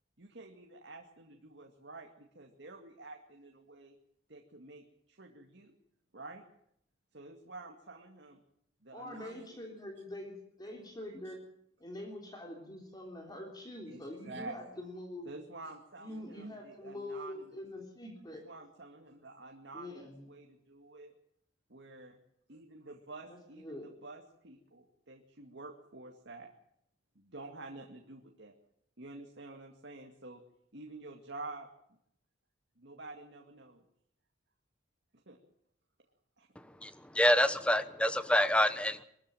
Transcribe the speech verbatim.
You can't even ask them to do what's right because they're reacting in a way that could make trigger you, right? So that's why I'm telling him. The or they trigger, they they trigger, and they will try to do something to hurt you. Exactly. So you, you have to move. That's why I'm telling you, him. You have to move in the secret. That's why I'm telling him the anonymous yeah. way to do it, where even the bus, that's even good. the bus people that you work for, Sat, don't have nothing to do with that. You understand what I'm saying? So even your job, nobody never knows. Yeah, that's a fact. That's a fact. Uh, and, and